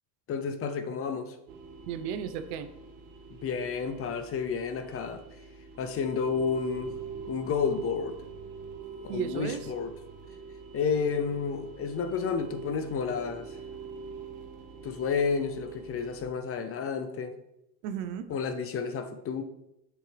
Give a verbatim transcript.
Entonces, parce, ¿cómo vamos? Bien, bien, ¿y usted qué? Bien, parce, bien, acá haciendo un, un goal board o ¿Y un eso wish es? board. Em, es una cosa donde tú pones como las, tus sueños y lo que quieres hacer más adelante, Ujú. como las visiones a futuro.